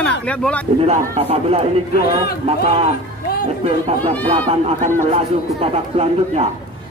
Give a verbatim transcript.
Lihat bola. Inilah apabila ini gol, maka S P empat belas Selatan akan melaju ke babak selanjutnya.